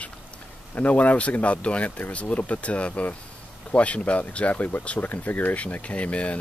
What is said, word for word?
I know when I was thinking about doing it, there was a little bit of a question about exactly what sort of configuration it came in.